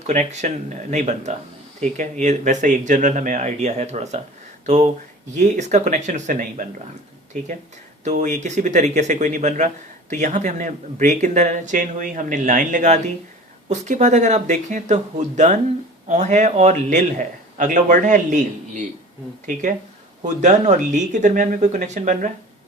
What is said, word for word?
Connection नहीं बनता, ठीक है। ये वैसे एक जनरल हमें आइडिया है थोड़ा सा, तो ये इसका कनेक्शन उससे नहीं बन रहा, ठीक है। तो ये किसी भी तरीके से कोई नहीं बन रहा। तो यहाँ पे हमने ब्रेक इन द चेन हुई, हमने लाइन लगा दी। उसके बाद अगर आप देखें तो हुदन है और लिल है, अगला वर्ड है ली, ठीक है। हुदन और ली के दरमियान में कोई कनेक्शन बन रहा है?